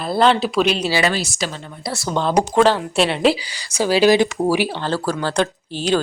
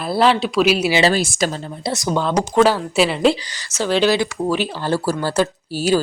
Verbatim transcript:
అలాంటి పూరీలు తినడమే ఇష్టం అన్నమాట. సో బాబుకు కూడా అంతేనండి. సో వేడివేడి పూరి ఆలు కుర్మాతో ఈరోజు